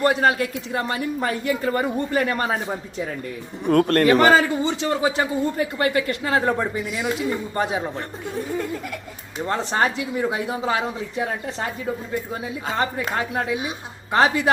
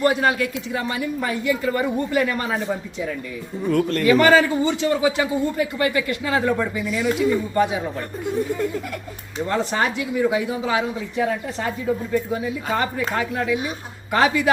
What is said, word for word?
భోజనాలకు ఎక్కించుకురమ్మని మా అయ్యంకుల వారు ఊపిలేని విమానాన్ని పంపించారండి. విమానానికి ఊరి చివరికి వచ్చాక ఊపి ఎక్కిపోయి కృష్ణానదిలో పడిపోయింది. నేను వచ్చి మీ బాజార్లో పడిపోయింది. ఇవాళ ఛార్జీకి మీరు ఒక ఐదు వందలు ఆరు వందలు ఇచ్చారంటే ఛార్జీ డబ్బులు పెట్టుకొని వెళ్ళి కాపీ కాకినాడ వెళ్ళి కాపీ